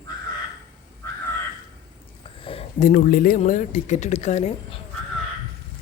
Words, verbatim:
ഇതിനുള്ളിൽ നമ്മൾ ടിക്കറ്റ് എടുക്കാൻ